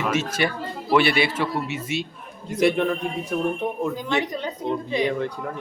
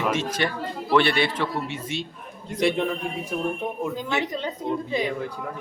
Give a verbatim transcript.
দিচ্ছে। ওই যে দেখছো খুব বিজি, কিসের জন্য টিপ দিচ্ছে বলুন তো? ওর বিয়ে ওর বিয়ে হয়েছিল।